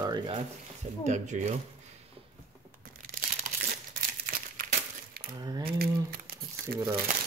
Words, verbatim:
Sorry guys, said oh. Doug Drio. Alrighty, let's see what else.